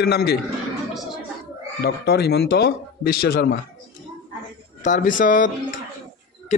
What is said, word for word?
নাম কি ডক্টৰ হিমন্ত বিশ্ব শৰ্মা তাৰপিছত